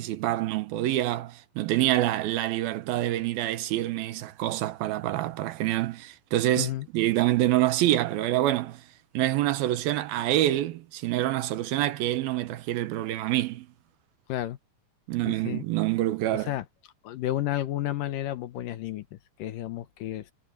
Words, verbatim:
participar, no podía, no tenía la, la libertad de venir a decirme esas cosas para, para, para generar. Entonces Ujú. directamente no lo hacía, pero era bueno, no es una solución a él, sino era una solución a que él no me trajera el problema a mí, Claro, no me, sí. no me O involucrara. sea, de una alguna manera vos ponías límites, que digamos que